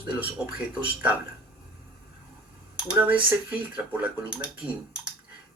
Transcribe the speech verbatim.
de los objetos tabla. Una vez se filtra por la columna Kin,